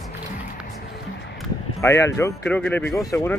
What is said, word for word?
Ahí al John creo que le picó, según él,